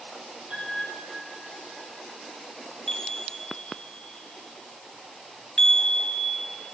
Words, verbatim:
(no speech)